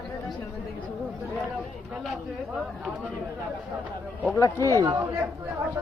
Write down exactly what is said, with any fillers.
ওগুলা কি?